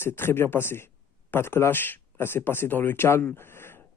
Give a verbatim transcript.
c'est très bien passé. Pas de clash, elle s'est passée dans le calme.